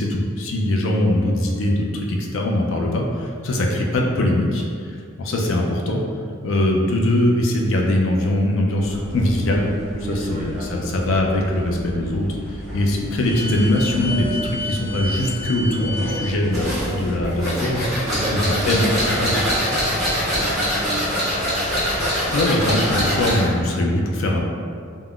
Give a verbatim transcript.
C'est tout. Si les gens ont d'autres idées, d'autres trucs, et cetera, on n'en parle pas. Ça, ça crée pas de polémique. Alors ça, c'est important. Euh, de deux, essayer de garder une ambiance, une ambiance conviviale. Ça, ça, ça va avec le respect des autres. Et essayer de créer des petites animations, des petits trucs qui ne sont pas juste que autour du sujet de la de la on se réunit pour faire un